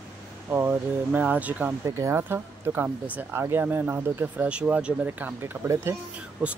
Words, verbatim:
और मैं आज काम पे गया था, तो काम पे से आ गया, मैं नहा धो के फ़्रेश हुआ, जो मेरे काम के कपड़े थे उस